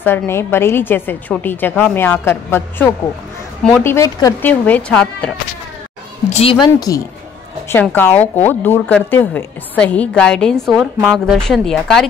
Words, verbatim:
Sir ने बरेली जैसे छोटी जगह में आकर बच्चों को मोटिवेट करते हुए छात्र जीवन की शंकाओं को दूर करते हुए सही गाइडेंस और मार्गदर्शन दिया। कार्य